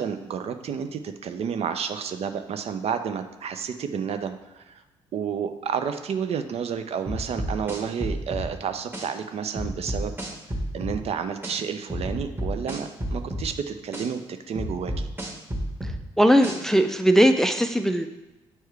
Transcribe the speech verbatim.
مثلًا جرّبتِ إن أنتِ تتكلّمي مع الشخص ده ب مثلًا بعد ما ت حسّيتِ بالندم وعرّفتيه وجهة نظرِك أو مثلًا أنا والله آآ اتعصّبت عليك مثلًا بسبب إن أنت عملت الشيء الفُلاني والّا ما ما كنتيش بتتكلّمي وبتكتمي جواكِ؟ والله في في بداية إحساسي بال